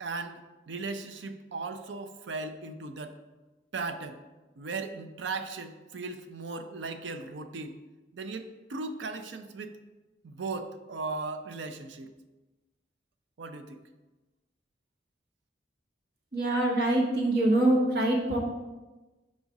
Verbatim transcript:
and relationship also fell into that pattern where interaction feels more like a routine than a true connections with both uh, relationships. What do you think? Yeah, right thing, you know, right